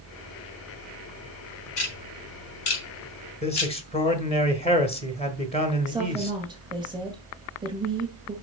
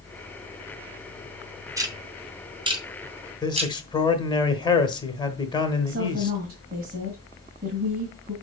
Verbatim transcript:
This extraordinary heresy had begun in the East. Suffer not, they said, that we who